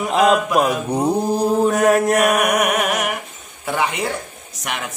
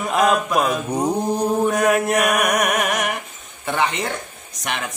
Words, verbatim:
apa gunanya? Terakhir, syarat